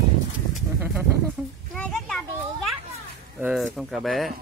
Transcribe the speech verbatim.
Đây có cà bé. Ờ, con cà bé.